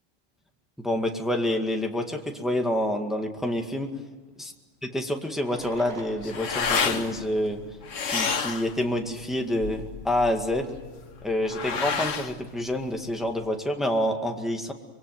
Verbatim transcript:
Bon, ben, tu vois, les, les, les voitures que tu voyais dans, dans les premiers films, c'était surtout ces voitures-là, des, des voitures japonaises euh, qui, qui étaient modifiées de A à Z. Euh, j'étais grand fan quand j'étais plus jeune de ces genres de voitures, mais en, en vieillissant,